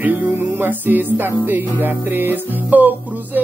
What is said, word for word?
Brilho numa sexta-feira, três, ou cruzeiro.